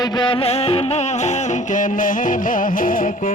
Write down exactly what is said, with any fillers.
गला मोहन के महबा को